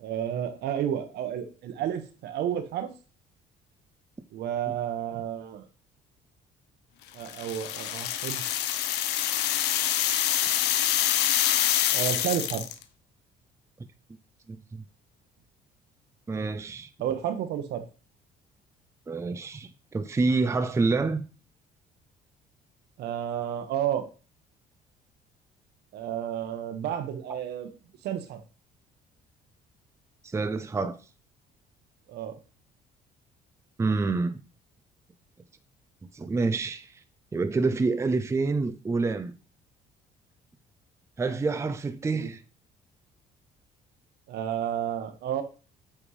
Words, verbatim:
آه ايوه، أو ال- الالف في اول حرف، و آه، او واحد. آه ثالث حرف. ماشي. اول حرف وخامس حرف. ماشي، طب في حرف اللام؟ اه اه, آه بعد ال- آه سادس حرف. سادس حرف. اه. امم ماشي، يبقى كده في ألفين ولام. هل فيها حرف الت؟ اه اه.